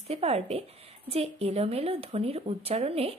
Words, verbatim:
বুঝতে পারবে যে এলোমেলো ধ্বনির উচ্চারণে